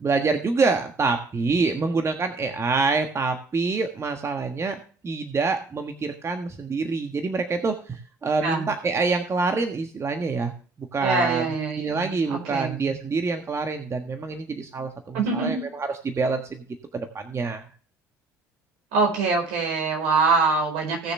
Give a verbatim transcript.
Belajar juga, tapi menggunakan A I, tapi masalahnya tidak memikirkan sendiri. Jadi mereka itu, eee, Ya. minta A I yang kelarin istilahnya ya, Ya ya bukan ya ini ya, lagi, bukan oke. dia sendiri yang kelarin dan memang ini jadi salah satu masalah yang memang harus di-balance-in gitu ke depannya. Oke oke, wow, banyak ya